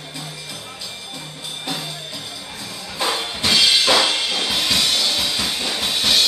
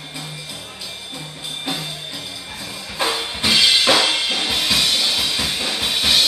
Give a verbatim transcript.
(no speech)